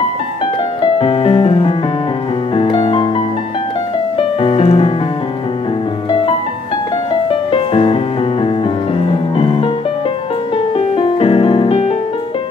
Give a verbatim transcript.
(no speech)